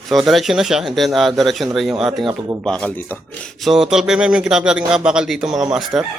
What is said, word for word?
So, diretso na siya, and then uh, diretso na rin yung ating uh, pagbabakal dito. So, twelve millimeter yung kinapit natin uh, bakal dito mga master.